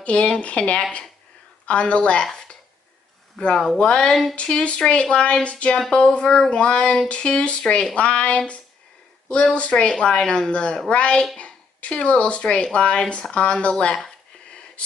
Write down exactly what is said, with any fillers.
and connect on the left. Draw one, two straight lines, jump over, one, two straight lines, little straight line on the right, two little straight lines on the left.